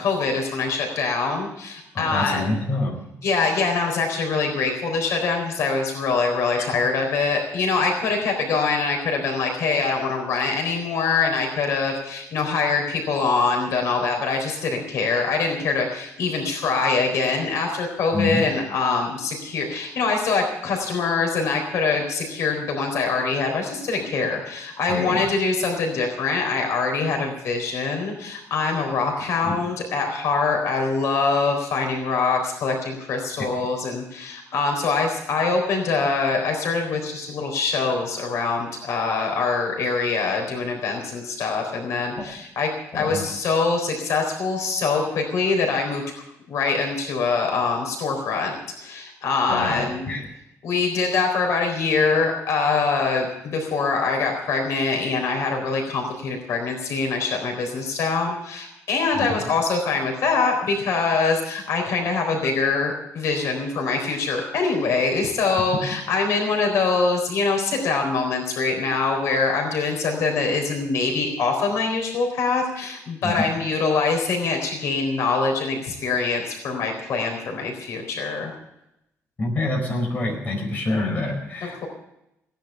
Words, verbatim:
COVID is when I shut down. Oh, that's a long And time. yeah, yeah, and I was actually really grateful to shut down because I was really, really tired of it. You know, I could have kept it going and I could have been like, hey, I don't want to run it anymore. And I could have, you know, hired people on, done all that, but I just didn't care. I didn't care to even try again after COVID Mhm. and um, secure, you know, I still had customers and I could have secured the ones I already had, but I just didn't care. I wanted Right. to do something different. I already had a vision. I'm a rock hound at heart. I love finding rocks, collecting crystals, and um, so I s- I opened. Uh, I started with just little shows around uh, our area, doing events and stuff, and then I I was Wow. so successful so quickly that I moved right into a um, storefront. Wow. Um, we did that for about a year uh, before I got pregnant, and I had a really complicated pregnancy, and I shut my business down. And I was Mhm. also fine with that because I kind of have a bigger vision for my future anyway. So I'm in one of those, you know, sit down moments right now where I'm doing something that is maybe off of my usual path, but I'm Mhm. utilizing it to gain knowledge and experience for my plan for my future. Okay, that sounds great. Thank you for sharing that. Of course.